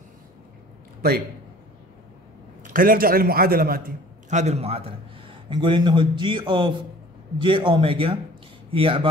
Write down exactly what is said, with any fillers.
طيب خلينا نرجع للمعادله مالتي. هذه المعادله نقول انه الجي اوف جي اوميجا هي عباره